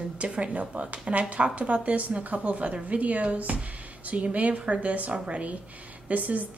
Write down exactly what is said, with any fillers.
a different notebook. And I've talked about this in a couple of other videos, so you may have heard this already. This is